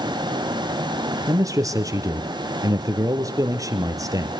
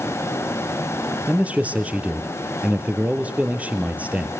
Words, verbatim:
The mistress said she did, and if the girl was willing she might stay.